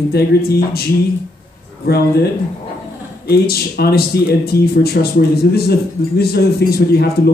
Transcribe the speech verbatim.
Integrity. G, grounded. H, honesty, and T for trustworthy. So this is the, these are the things that you have to look